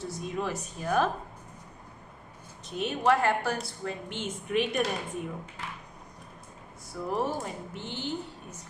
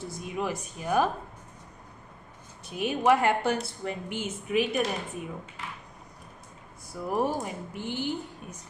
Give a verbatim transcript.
So zero is here. Okay, what happens when b is greater than zero? So when b is